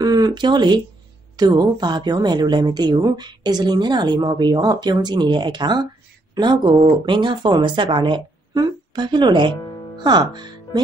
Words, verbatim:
음, 뼈리 두 바뼈매로 레메띠우 에슬리메나리 모비요 병진이의 애가 나고 맹아 폼을 써봐네 음, 바필로래 하